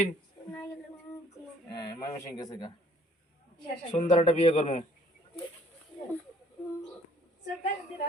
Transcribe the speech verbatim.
হ্যাঁ ময়মনসিংহ গেছে গা সুন্দর একটা বিয়ে করবো